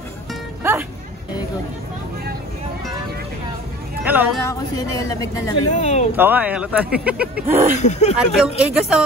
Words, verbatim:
Ah! There you go. Hello! Wala ako sila yung lamig na lamig. Hello! Oo nga eh, halata. At yung, eh, gusto